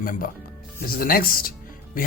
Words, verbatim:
member. This is the next.